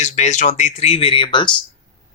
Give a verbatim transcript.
is based on the three variables